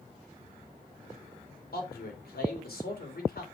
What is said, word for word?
Obdurate play with a sort of recalcitrance.